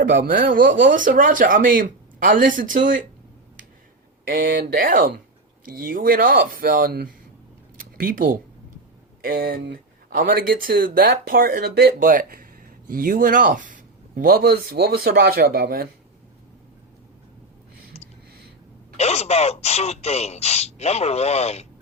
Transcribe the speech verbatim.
about, man? What what was Sriracha? I mean, I listened to it, and damn, you went off on people, and I'm gonna get to that part in a bit, but you went off. What was what was Sriracha about, man? It was about two things. Number one,